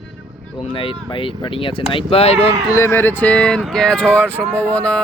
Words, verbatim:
এবং নাইট ভাই ব্যাটিং আছে, নাইট ভাই এবং তুলে মেরেছেন, ক্যাচ হওয়ার সম্ভাবনা।